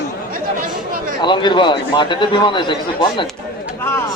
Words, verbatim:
আলমগীর ভাই মাঠেতে বিমান এসে কিছু বল নাকি